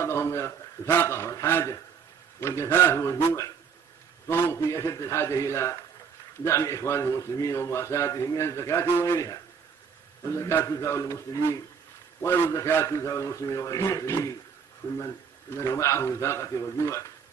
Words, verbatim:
أصابهم من الفاقة والحاجة والجفاف والجوع فهم في أشد الحاجة إلى دعم إخوانهم المسلمين ومواساتهم من الزكاة وغيرها. الزكاة تدفع للمسلمين وغير الزكاة تدفع للمسلمين وغير المسلمين ممن من معه الفاقة والجوع